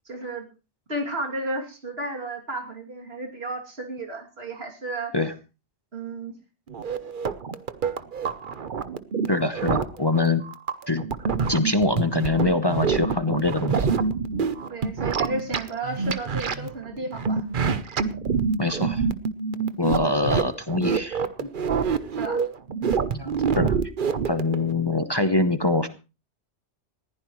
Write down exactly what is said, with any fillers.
就是对抗这个时代的大环境还是比较吃力的，所以还是对，嗯，是的，是的，我们只仅凭我们肯定没有办法去撼动这个东西。对，所以还是选择适合自己生存的地方吧。没错，我同意。是的，是的，很开心你跟我